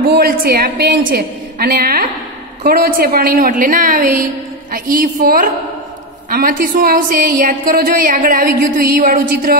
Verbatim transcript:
બોલ છે, આ પેન છે અને આ ઘોડો છે પાણીનો એટલે ના આવે. આ ઈ ફોર આમાંથી શું આવશે યાદ કરો. જો આગળ આવી ગયું હતું ઈ વાળું ચિત્ર.